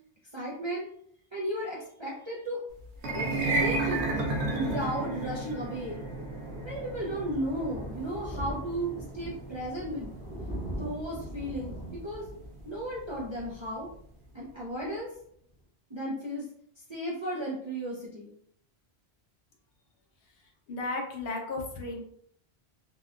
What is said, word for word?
excitement, and you are expected to act easily without rushing away. Many people don't know, you know, how to stay present with those feelings because no one taught them how, and avoidance then feels safer than curiosity. That lack of free